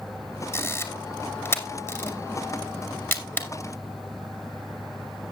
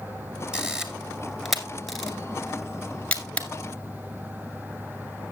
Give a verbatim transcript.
(no speech)